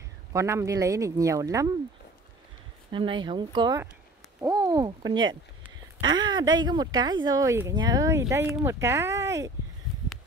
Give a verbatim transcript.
Có năm đi lấy thì nhiều lắm. Năm nay không có. Ô, con nhện. À, đây có một cái rồi cả nhà ơi, đây có một cái.